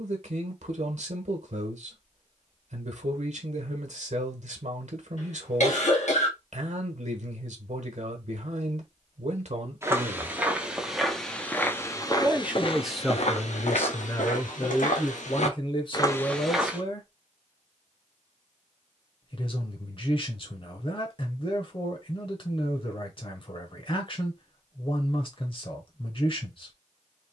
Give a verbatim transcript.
The king put on simple clothes, and before reaching the hermit's cell dismounted from his horse and, leaving his bodyguard behind, went on living. Why should I suffer in this narrow hole if one can live so well elsewhere? It is only magicians who know that, and therefore, in order to know the right time for every action, one must consult magicians.